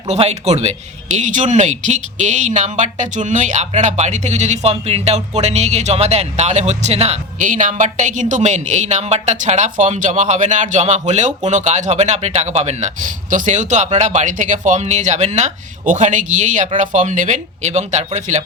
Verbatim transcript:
Provide করবে। এই জন্যই ঠিক এই নাম্বারটার জন্যই আপনারা বাড়ি থেকে যদি ফর্ম প্রিন্ট আউট করে নিয়ে গিয়ে জমা দেন তাহলে হচ্ছে না। এই নাম্বারটাই কিন্তু মেন, এই নাম্বারটা ছাড়া ফর্ম জমা হবে না, আর জমা হলেও কোনো কাজ হবে না, আপনি টাকা পাবেন না। তো সেহেতু আপনারা বাড়ি থেকে ফর্ম নিয়ে যাবেন না, ওখানে গিয়েই আপনারা ফর্ম নেবেন এবং তারপরে ফিল আপ